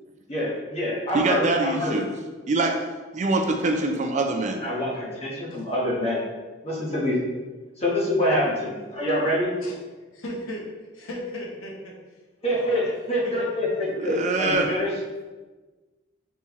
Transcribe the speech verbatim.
Yeah, yeah. He got daddy issues. He like he wants attention from other men. I want attention from other men. Listen to these. So this is what happened to me. Are y'all ready? Are you finished?